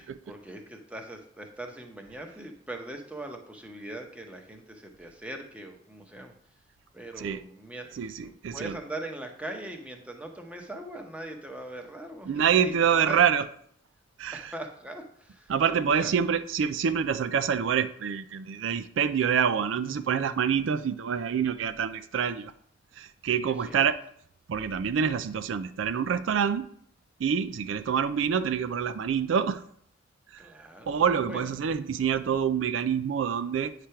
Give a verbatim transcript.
porque es que estás a estar sin bañarte, perdés toda la posibilidad que la gente se te acerque o como se llama. Pero sí, sí, sí, puedes cierto. andar en la calle y mientras no tomes agua, nadie te va a ver raro. Nadie te va a ver raro. Aparte podés siempre, siempre te acercás a lugares de, de dispendio de agua, ¿no? Entonces ponés las manitos y tomás ahí y no queda tan extraño. Que como estar, porque también tenés la situación de estar en un restaurante y si querés tomar un vino tenés que poner las manitos. Claro, o lo que podés hacer es diseñar todo un mecanismo donde